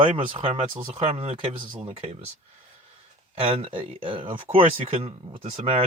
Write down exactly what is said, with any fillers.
And uh, of course, you can with the Samaritan.